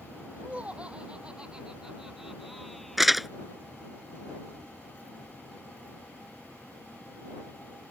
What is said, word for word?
(no speech)